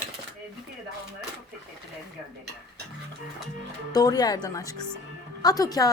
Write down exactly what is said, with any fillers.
Bir kere daha onlara çok teşekkürlerimi gönderiyorum. Doğru yerden aç kızım. At o kağıdı.